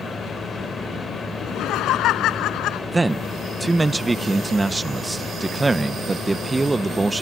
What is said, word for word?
Then, two Mensheviki internationalists declaring that the appeal of the Bolshevik